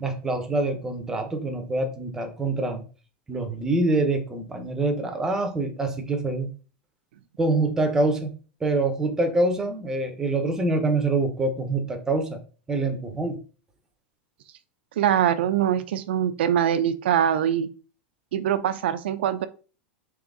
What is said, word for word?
las cláusulas del contrato, que no puede atentar contra los líderes, compañeros de trabajo, y así que fue con justa causa. Pero justa causa, eh, el otro señor también se lo buscó con justa causa, el empujón. Claro, no es que es un tema delicado y, y propasarse en cuanto